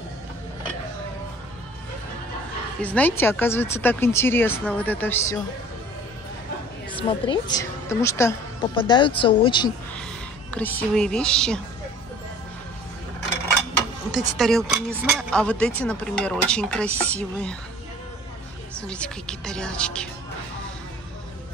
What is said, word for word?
И знаете, оказывается, так интересно вот это все смотреть, потому что попадаются очень красивые вещи. Вот эти тарелки не знаю, а вот эти, например, очень красивые. Смотрите, какие тарелочки.